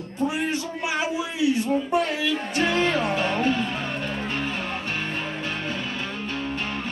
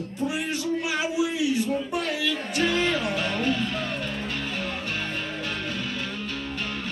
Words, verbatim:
Please my weasel brain jam.